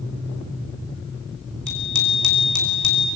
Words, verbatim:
(no speech)